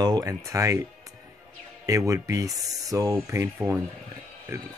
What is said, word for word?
low and tight, it would be so painful and